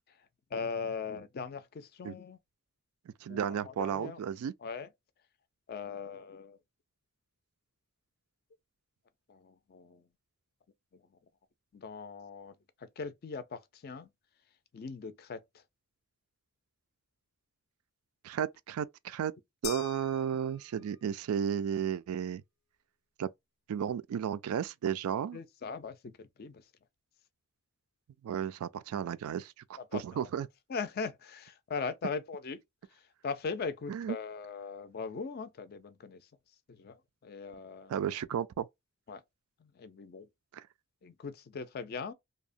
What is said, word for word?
Euh, dernière Une, question une petite ou dernière pour la route, avant-dernière? vas-y. Ouais. Euh, Dans... À quel pays appartient l'île de Crète? Crète, Crète, Crète, euh, c'est li- et c'est la plus grande île en Grèce déjà. C'est ça, bah, c'est quel pays? Bah, c'est la Grèce. Ouais, ça appartient à la Grèce, du coup. Ça appartient à la Grèce. Voilà, t'as répondu. Parfait, bah écoute, euh, bravo, hein, t'as des bonnes connaissances déjà. Et, euh, Ah bah, je suis content. ouais. Et puis bon, écoute, c'était très bien.